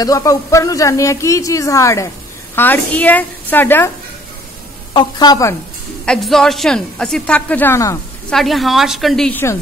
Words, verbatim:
ਜਦੋਂ ਆਪਾਂ ਉੱਪਰ ਨੂੰ ਜਾਂਦੇ ਆ ਕੀ ਚੀਜ਼ ਹਾਰਡ ਹੈ? ਹਾਰਡ ਕੀ ਹੈ? ਸਾਡਾ ਔਖਾਪਨ, ਐਗਜ਼ੌਰਸ਼ਨ, ਅਸੀਂ ਥੱਕ ਜਾਣਾ, ਸਾਡੀਆਂ ਹਾਰਸ਼ ਕੰਡੀਸ਼ਨਸ।